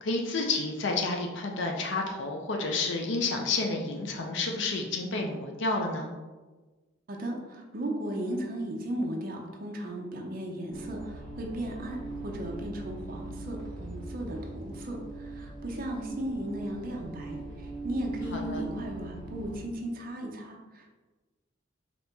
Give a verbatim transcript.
可以自己在家里判断插头或者是音响线的银层是不是已经被磨掉了呢？好的，如果银层已经磨掉，通常表面颜色会变暗或者变成黄色、红色的铜色，不像新银那样亮白。你也可以好的，用一块软布轻轻擦一擦，